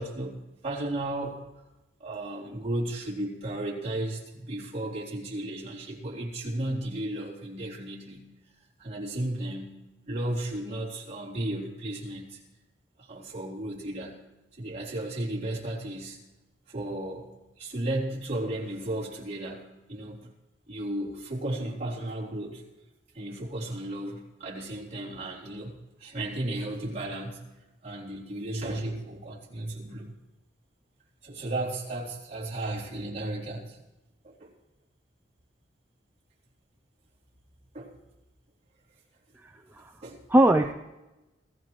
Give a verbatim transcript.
Look, personal um, growth should be prioritized before getting to relationship, but it should not delay love indefinitely. And at the same time, love should not um, be a replacement um, for growth either. So the, I say, I would say the best part is for is to let the two of them evolve together. You know, you focus on personal growth and you focus on love at the same time, and you know, maintain a healthy balance, and the, the relationship will continue to grow. So, so that's that's that's how I feel in that regard. Hi.